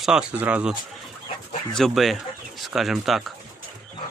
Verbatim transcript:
псався зразу дзьоби, скажімо так.